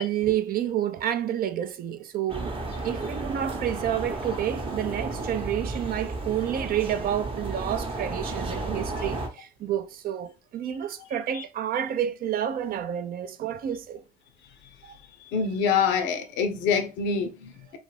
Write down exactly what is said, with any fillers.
livelihood, and the legacy. So, if we do not preserve it today, the next generation might only read about lost traditions in history books. So, we must protect art with love and awareness. What do you say? Yeah, exactly.